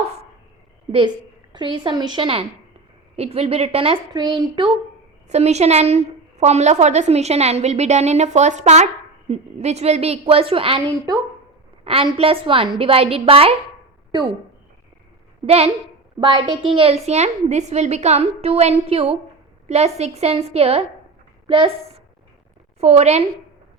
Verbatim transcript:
this three summation n. It will be written as three into summation n. Formula for the summation n will be done in the first part, which will be equals to n into n plus one divided by two. Then by taking L C M, this will become two n cube plus six n square plus four n